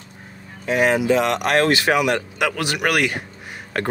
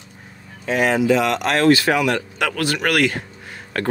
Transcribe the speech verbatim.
And uh, I always found that that wasn't really a